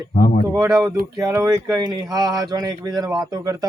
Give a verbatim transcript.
તો ગોડાઓ દુખ્યાળો હોય કઈ નહીં. હા હા જોણે એકબીજાને વાતો કરતા